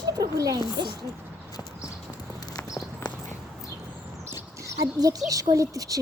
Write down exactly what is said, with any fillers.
Прогуляємося. А в якій школі ти вчишся?